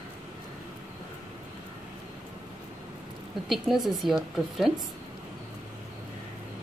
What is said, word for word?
The thickness is your preference.